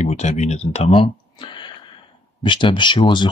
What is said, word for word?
وتابينة تمام بشتا بشي هو